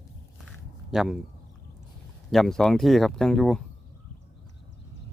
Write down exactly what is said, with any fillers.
ย่ำย่ำสองที่ครับยังอยู่